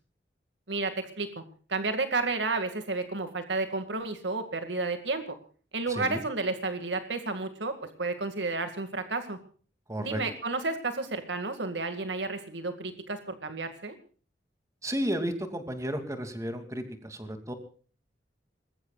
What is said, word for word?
Mira, te explico. Cambiar de carrera a veces se ve como falta de compromiso o pérdida de tiempo. En lugares Sí, donde la estabilidad pesa mucho, pues puede considerarse un fracaso. Dime, correcto. ¿conoces casos cercanos donde alguien haya recibido críticas por cambiarse? Sí, he visto compañeros que recibieron críticas, sobre todo